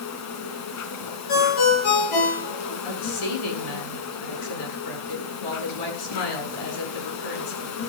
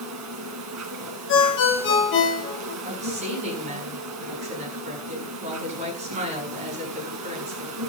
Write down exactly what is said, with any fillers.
Obscene man, Roxana corrected, while his wife smiled as at the recurrence of